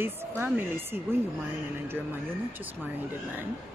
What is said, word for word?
His family, see, when you marry a Nigerian man, you're not just marrying the man,